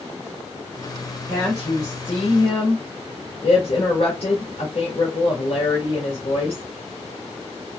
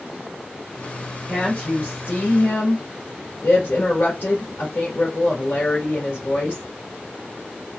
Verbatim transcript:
Can't you see him? Bibbs interrupted, a faint ripple of hilarity in his voice.